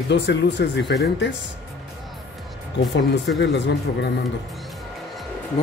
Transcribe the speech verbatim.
doce luces diferentes conforme ustedes las van programando.